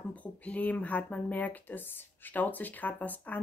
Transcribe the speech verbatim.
ein Problem hat, man merkt, es staut sich gerade was an.